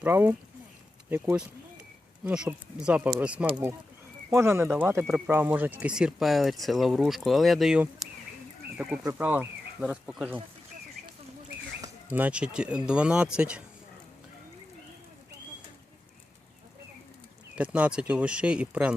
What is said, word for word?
приправу якусь, ну, щоб запах, смак був. Можна не давати приправу, можна тільки сіль, перець, лаврушку, але я даю таку приправу, зараз покажу. Значить, дванадцять п'ятнадцять овочей і пряників.